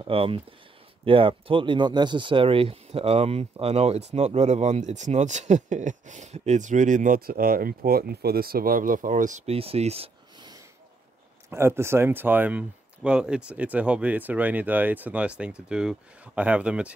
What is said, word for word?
um, yeah, totally not necessary. Um, I know it's not relevant. It's not. It's really not uh, important for the survival of our species. At the same time, well, it's it's a hobby. It's a rainy day. It's a nice thing to do. I have the material.